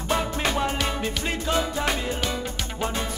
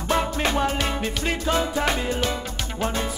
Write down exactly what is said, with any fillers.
Back me wallet, me flick out a bill. One